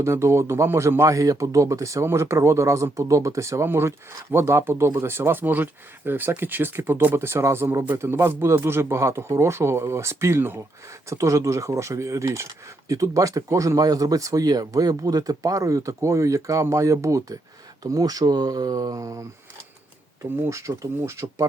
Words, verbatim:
одне до одного, вам може магія подобатися, вам може природа разом подобатися, вам можуть вода подобатися, вас можуть всякі чистки подобатися разом робити. У вас буде дуже багато хорошого, спільного. Це теж дуже хороша річ. І тут, бачите, кожен має зробити своє. Ви будете парою такою, яка має бути. Тому що, тому що, тому що